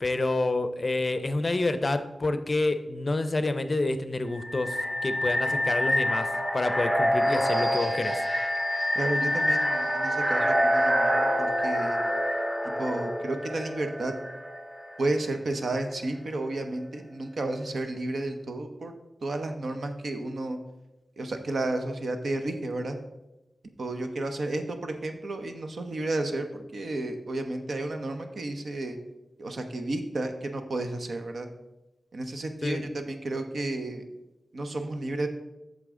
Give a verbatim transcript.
pero eh, es una libertad porque no necesariamente debes tener gustos que puedan afectar a los demás para poder cumplir y hacer lo que vos querés. Claro, yo también en ese caso opino lo mismo porque, tipo, creo que la libertad puede ser pesada en sí, pero obviamente nunca vas a ser libre del todo por todas las normas que uno, o sea, que la sociedad te rige, ¿verdad? Tipo, yo quiero hacer esto, por ejemplo, y no sos libre de hacer porque obviamente hay una norma que dice, o sea, que dicta que no puedes hacer, ¿verdad? En ese sentido, yo Sí. también creo que no somos libres